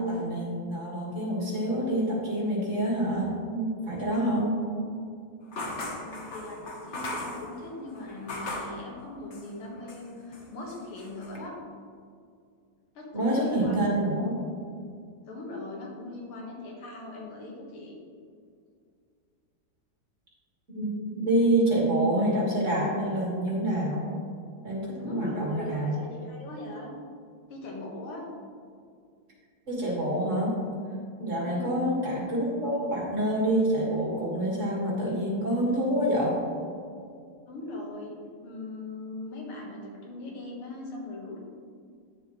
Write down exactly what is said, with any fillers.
Tập này, nợ lột kia một xíu đi tập gym này kia hả? Phải cái đó không? Thì là tập gym thì em cũng thích nhưng mà hàng ngày em có một niềm đam mê mới xuất hiện nữa đó. Nó cũng Mới xuất liên hiện quan kênh. đúng rồi, nó cũng liên quan đến thể thao, em gợi ý cho chị. Đi chạy bộ hay đạp xe đạp hay là như thế nào? Em thích hoạt động Ừm, này nè. sao chị hay quá vậy? Đi chạy bộ á. Đi chạy bộ hả? Dạo này Ừm, có cả cứng có partner đi chạy bộ cùng hay sao mà tự nhiên có hứng thú quá vậy? đúng rồi. Ừm, mấy bạn mà tập trung với em á, xong rồi rủ